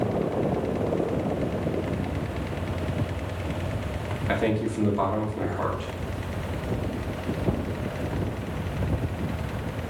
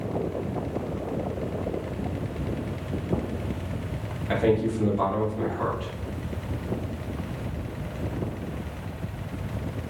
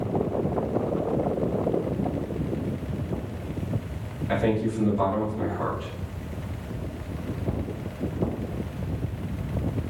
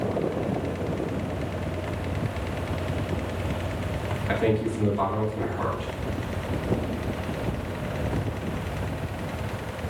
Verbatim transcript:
I thank you from the bottom of my heart.